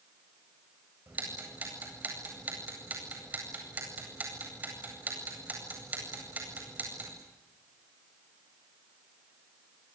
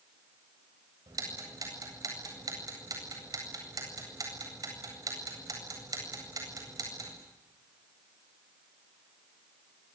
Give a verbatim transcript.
(no speech)